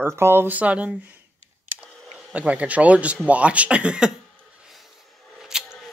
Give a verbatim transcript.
work all of a sudden. Like my controller, just watch.